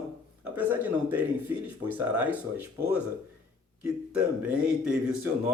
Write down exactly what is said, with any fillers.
Apesar de não terem filhos, pois Sarai, sua esposa, que também teve o seu nome